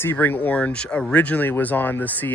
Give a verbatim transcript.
Sebring Orange originally was on the C